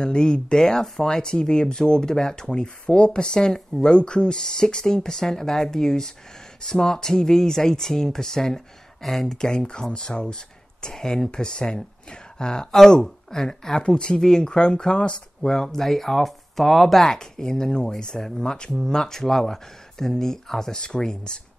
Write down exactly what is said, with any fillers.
The lead there, Fire T V absorbed about twenty-four percent, Roku sixteen percent of ad views, smart T Vs eighteen percent, and game consoles ten percent. Uh, oh, and Apple T V and Chromecast, well, they are far back in the noise. They're much, much lower than the other screens.